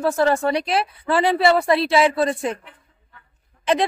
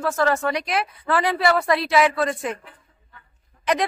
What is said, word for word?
বছর আছে, অনেকে নন এমপি অবস্থা রিটায়ার করেছে। এদের